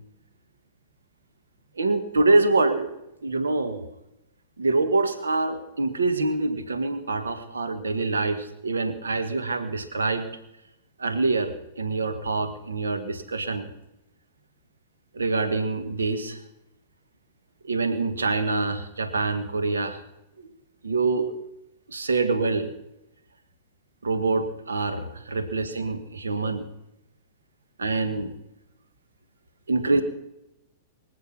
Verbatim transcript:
In today's world, you know, the robots are increasingly becoming part of our daily lives, even as you have described earlier in your talk, in your discussion regarding this. Even in China, Japan, Korea, you said well, robot are replacing human and increase